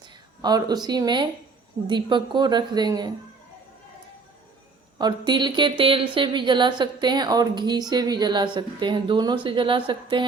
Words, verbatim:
और उसी में दीपक को रख देंगे। और तिल के तेल से भी जला सकते हैं और घी से भी जला सकते हैं, दोनों से जला सकते हैं।